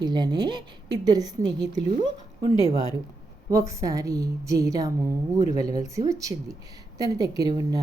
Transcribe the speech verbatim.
ఇలానే ఇద్దరు స్నేహితులు ఉండేవారు. ఒకసారి జయరాము ఊరు వెళ్ళవలసి వచ్చింది. తన దగ్గర ఉన్న